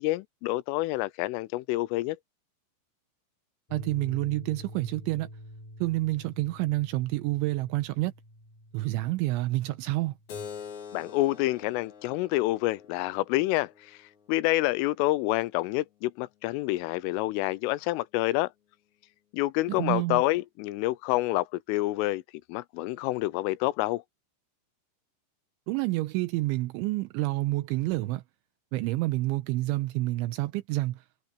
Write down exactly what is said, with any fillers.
dáng, độ tối hay là khả năng chống tiêu u vê nhất? À, thì mình luôn ưu tiên sức khỏe trước tiên ạ. Thường thì mình chọn kính có khả năng chống tia iu vi là quan trọng nhất, rồi dáng thì, à, mình chọn sau. Bạn ưu tiên khả năng chống tiêu u vê là hợp lý nha. Vì đây là yếu tố quan trọng nhất giúp mắt tránh bị hại về lâu dài do ánh sáng mặt trời đó. Dù kính Dạ có màu vâng. tối, nhưng nếu không lọc được tia u vê thì mắt vẫn không được bảo vệ tốt đâu. Đúng là nhiều khi thì mình cũng lo mua kính lởm ạ. Vậy nếu mà mình mua kính râm thì mình làm sao biết rằng